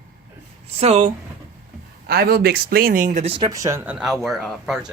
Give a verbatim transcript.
So, I will be explaining the description on our uh, project.